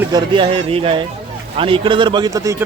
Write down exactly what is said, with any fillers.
गर्दी आहे, रीग आहे. आणि इकडे जर बघितलं तर इकडे